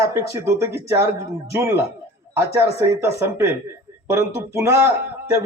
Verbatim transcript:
अपेक्षित होतं की चार जूनला आचारसंहिता संपेल, परंतु पुन्हा त्या